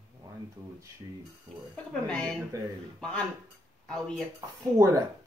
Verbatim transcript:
One, two, three, four. Look up a man. Man, I wait four that.